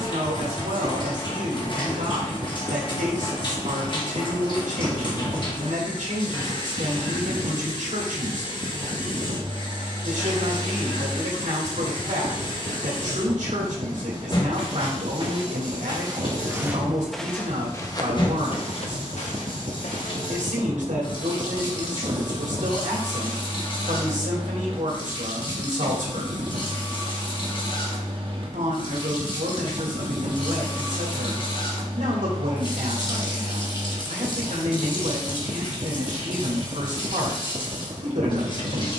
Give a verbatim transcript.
know as well as you and God that tastes are continually changing, and that the changes extend even into churches. It should not be that it accounts for the fact that true church music is now found only in the attic and almost eaten up by worms. It seems that built-in instruments were still absent from the symphony orchestra in Salzburg. On, I wrote four measures of a minuet, et cetera. Now look what an ass I am. I have begun a minuet and can't finish even the first part. You better not finish.